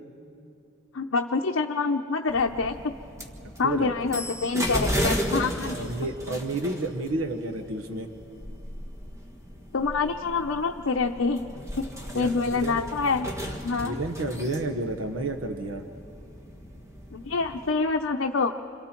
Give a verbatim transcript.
बापू जी जब हम मत रहते हम फिर वहीं होते पेन क्या रहते और मेरी मेरी जगह क्या रहती उसमें तुम्हारी जगह विलन से रहती एक विलन आता है हाँ विलन क्या विलन क्या क्यों रहता मैं क्या कर दिया ये सही में तो देखो